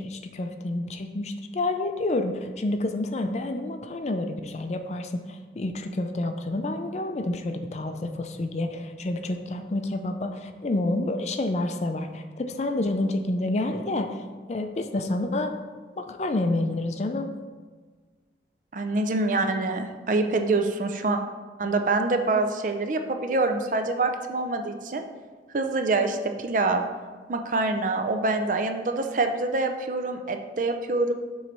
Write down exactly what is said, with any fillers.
İçli köftemi çekmiştir. Gel ye diyorum. Şimdi kızım sen de hani makarnaları güzel yaparsın. Bir içli köfte yaptığını ben görmedim. Şöyle bir taze fasulye, şöyle bir çökertme kebaba. Benim oğlum böyle şeyler sever. Tabii sen de canın çekince gel ye. E, biz de sana makarna yemeye geliriz canım. Anneciğim yani ayıp ediyorsun şu anda. Ben de bazı şeyleri yapabiliyorum. Sadece vaktim olmadığı için hızlıca işte pilav, makarna, o benzer. Yanında da sebze de yapıyorum, et de yapıyorum.